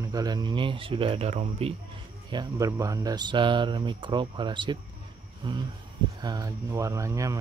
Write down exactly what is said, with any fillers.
Kalian ini sudah ada rompi ya, berbahan dasar mikroparasit. hmm, nah, warnanya